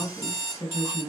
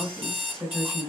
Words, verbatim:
for judgment.